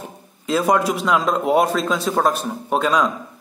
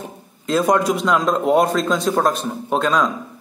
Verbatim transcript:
ఏ forty చూపిస్తున్నా under over frequency protection. ఓకేనా.